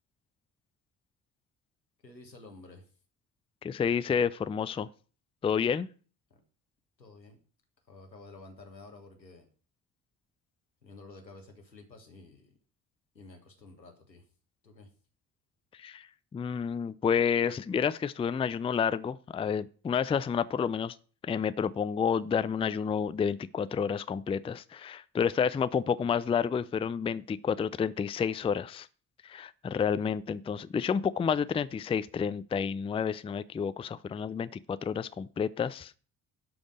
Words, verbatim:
¿Qué dice el hombre? ¿Qué se dice, Formoso? ¿Todo bien? Todo bien. Acabo, acabo de levantarme ahora porque tenía un dolor de cabeza que flipas y, y me acosté un rato, tío. ¿Tú qué? Mm, pues vieras que estuve en un ayuno largo. A ver, una vez a la semana por lo menos eh, me propongo darme un ayuno de veinticuatro horas completas. Pero esta vez se me fue un poco más largo y fueron veinticuatro, treinta y seis horas realmente. Entonces, de hecho un poco más de treinta y seis, treinta y nueve si no me equivoco. O sea, fueron las veinticuatro horas completas.